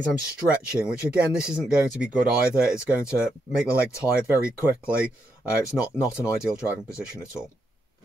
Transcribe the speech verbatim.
I'm stretching, which again, this isn't going to be good either. It's going to make my leg tired very quickly. Uh, it's not, not an ideal driving position at all.